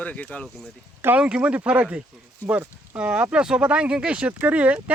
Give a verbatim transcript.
फरक आहे काळोखीमध्ये काळोखीमध्ये फरक आहे. बरं आपल्या सोबत आणखी काही शेतकरी आहे